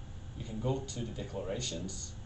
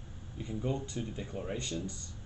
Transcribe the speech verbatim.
you can go to the declarations